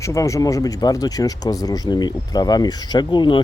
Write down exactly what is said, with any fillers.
Czuwam, że może być bardzo ciężko z różnymi uprawami, w szczególności